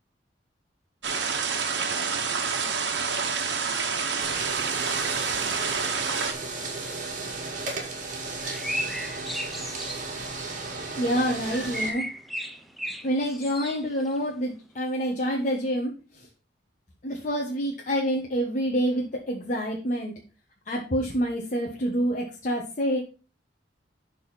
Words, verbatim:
Yeah, right. You know, when I joined, you know, the uh, when I joined the gym, the first week I went every day with the excitement. I pushed myself to do extra, say